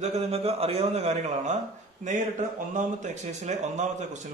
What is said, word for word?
ഇതൊക്കെ നിങ്ങൾക്ക് അറിയാവുന്ന കാര്യങ്ങളാണ്. നേരിട്ട് ഒന്നാമത്തെ എക്സസൈസിലെ ഒന്നാമത്തെ ക്വസ്റ്റ്യൻ